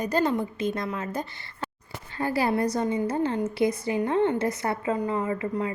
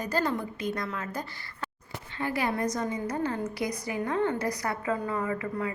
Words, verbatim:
ಇದೆ ನಮಗೆ ಟೀನ ಮಾಡಿದೆ. ಹಾಗೆ ಅಮೆಝಾನಿಂದ ನಾನು ಕೇಸರಿನ ಅಂದರೆ ಸ್ಯಾಫ್ರಾನ್ನ ಆರ್ಡರ್ ಮಾಡಿ